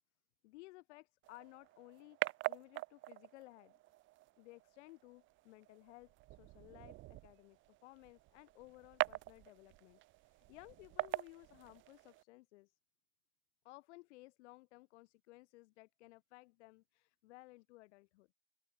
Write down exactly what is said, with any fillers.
These effects are not only limited to physical health, they extend to mental health, social life, academic performance, and overall personal development. Young people who use harmful substances often face long term consequences that can affect them well into adulthood.